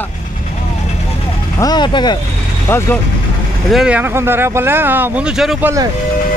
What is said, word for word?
అట్టగా రాసుకో. ఇదే వెనకుందా రేపల్లె, ముందు చెరువుపల్లె.